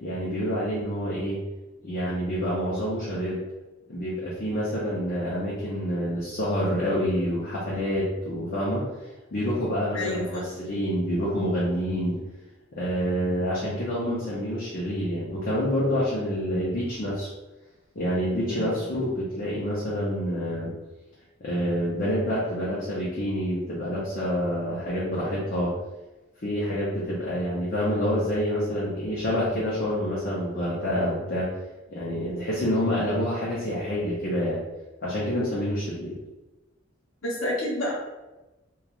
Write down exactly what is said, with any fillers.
يعني بيقولوا عليه إن هو إيه، يعني بيبقى معظمه شباب، بيبقى فيه مثلا أماكن للسهر قوي وحفلات وفاهمة، بيروحوا بقى مثلا أيوه. ممثلين، بيروحوا مغنيين. آه عشان كده هم مسمينه الشرير يعني. وكمان برضو عشان ال- البيتش نفسه، يعني البيتش نفسه بتلاقي مثلا آه، آه، بنات بقى بتبقى لابسة بيكيني، بتبقى لابسة حاجات براحتها. في حاجات بتبقى يعني فاهم اللي هو زي مثلا ايه، شبه كده شرم مثلا والغردقة وبتاع. يعني تحس ان هم قلبوها حاجة سياحية كده يعني. عشان كده مسمينه الشرير. بس اكيد بقى